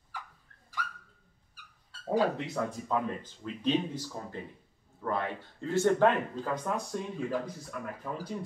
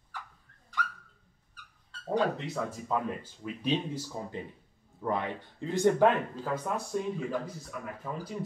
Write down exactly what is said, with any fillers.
All of these are departments within this company, right? If it is a bank, we can start saying here that this is an accounting